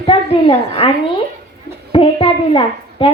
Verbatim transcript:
पुस्तक दिलं आणि फेटा दिला.